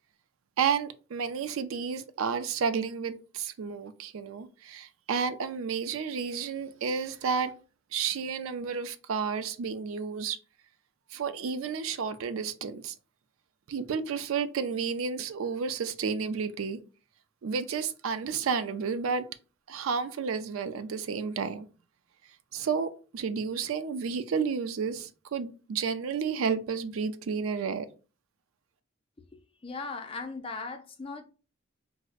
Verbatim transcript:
And many cities are struggling with smoke, you know. And a major reason is that sheer number of cars being used for even a shorter distance. People prefer convenience over sustainability, which is understandable but harmful as well at the same time. So, reducing vehicle uses could generally help us breathe cleaner air. Yeah, and that's not